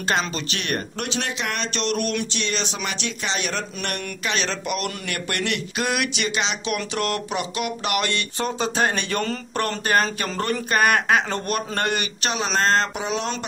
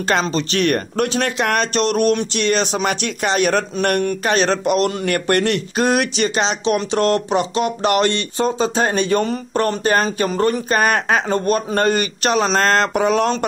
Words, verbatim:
Campuchia โดยในการโจรวมเจียสมาชิกกายรัฐหนึ่งกายรัฐปอนเนี่ยเป็นนี่คือเจียการกรมโตรประกอบโดยโซตเทนิยมพร้อมแต่งจมรุ่นการอนุวัตในจลนาประลอง